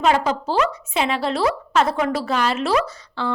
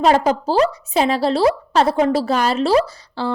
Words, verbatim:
వడపప్పు, శనగలు, పదకొండు గారెలు,